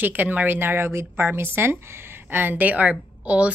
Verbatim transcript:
chicken marinara with parmesan, and they are all